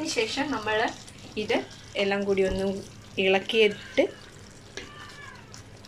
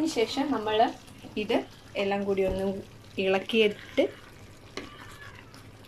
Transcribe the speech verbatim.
ശേഷം നമ്മൾ ഇത് എല്ലാം കൂടി ഒന്ന് ഇളക്കിയിട്ട്